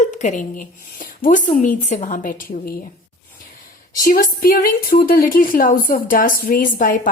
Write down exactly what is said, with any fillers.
Help करेंगे, वो इस उम्मीद से वहां बैठी हुई है। She was peering through the little clouds of dust raised by